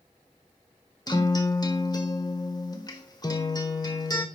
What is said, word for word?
(no speech)